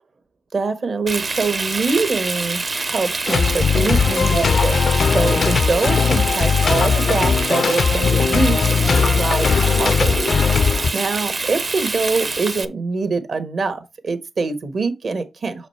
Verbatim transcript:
Definitely. So kneading helps me to be motivated. So the dough can catch all the gas bubbles from the yeast and rise properly. Now, if the dough isn't kneaded enough, it stays weak and it can't